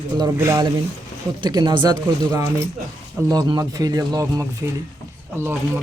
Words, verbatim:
আল্লাহ রাব্বুল আলামিন প্রত্যেককে নাজাত করে দেগা আমিন। আল্লাহুম্মা গফিরলি আল্লাহুম্মা গফিরলি আল্লাহুম্মা